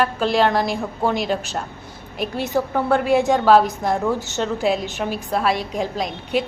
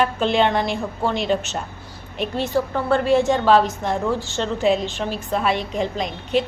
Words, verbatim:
કલ્યાણ અને હક્કોની રક્ષા. એકવીસ ઓક્ટોબર બે હજાર બાવીસના રોજ શરૂ થયેલી શ્રમિક સહાયક હેલ્પલાઇન ખેત